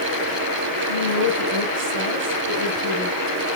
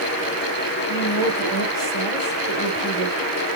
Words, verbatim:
You know what the book says? The